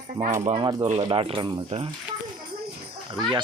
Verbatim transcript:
మా బామ్మర్ది వాళ్ళ డాక్టర్ అనమాట.